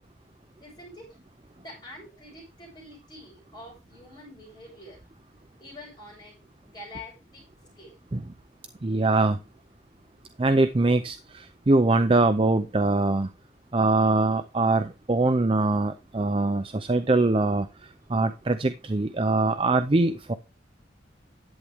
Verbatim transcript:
Isn't it? The unpredictability of human behavior, even on a galactic scale. Yeah, and it makes you wonder about uh, uh, our own uh, uh, societal uh, uh, trajectory. Uh, are we